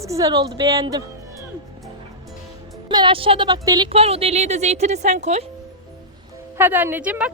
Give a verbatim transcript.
Güzel oldu, beğendim. Hemen aşağıda bak delik var, o deliğe de zeytini sen koy. Hadi anneciğim bak.